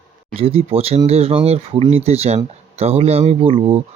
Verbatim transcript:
যদি পছন্দের রঙের ফুল নিতে চান তাহলে আমি বলবো